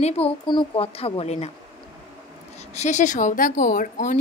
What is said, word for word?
নেবো কোনো কথা বলে না। শেষে সওদাগর